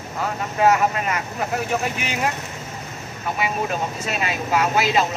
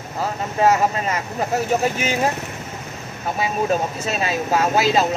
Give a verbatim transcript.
Đó, năm ra hôm nay là cũng là cái do cái duyên á, ông An mua được một chiếc xe này và quay đầu lại